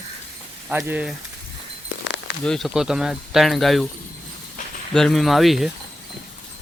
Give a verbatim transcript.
આજે જોઈ શકો તમે ત્રણ ગાયું ગરમીમાં આવી છે